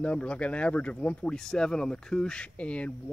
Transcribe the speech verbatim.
numbers. I've got an average of one forty-seven on the Couche and